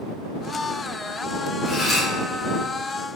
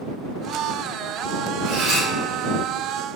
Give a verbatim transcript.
(no speech)